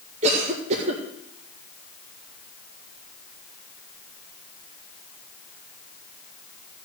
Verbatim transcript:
(no speech)